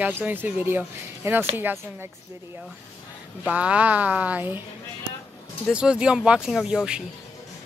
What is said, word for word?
guys join this video, and I'll see you guys in the next video. Bye. This was the unboxing of Yoshi.